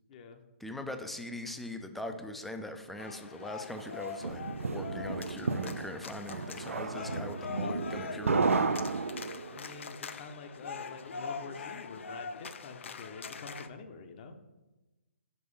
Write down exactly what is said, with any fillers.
Yeah. Do you remember at the C-D-C, the doctor was saying that France was the last country that was, like, working on a cure and they couldn't find anything, so how is this guy with the mullet gonna cure it? I mean, it's kinda like, uh, like World War Z where Brad Pitt tried to cure it, it could come from anywhere, you know?